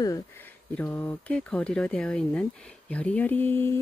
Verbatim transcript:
이렇게 거리로 되어 있는 여리여리